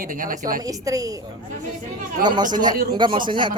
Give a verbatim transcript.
dengan laki-laki. Suami istri. Enggak maksudnya enggak maksudnya